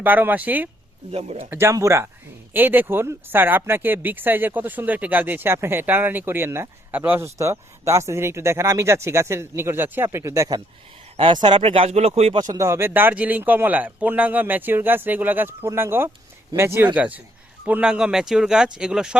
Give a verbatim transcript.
বারো মাসি জাম্বুরা। এই দেখুন স্যার, আপনাকে বিগ সাইজের কত সুন্দর একটি গাছ দিয়েছে, আপনি টানাটানি করিয়েন না, আপনি অসুস্থ তো আস্তে ধীরে একটু দেখান। আমি যাচ্ছি গাছের নিকট যাচ্ছি, আপনি একটু দেখান স্যার। আপনার গাছগুলো খুবই পছন্দ হবে। দার্জিলিং কমলা পূর্ণাঙ্গ ম্যাচিউর গাছ, রেগুলার গাছ পূর্ণাঙ্গ ম্যাচিউর গাছ, পূর্ণাঙ্গ ম্যাচিউর গাছ, এগুলো সব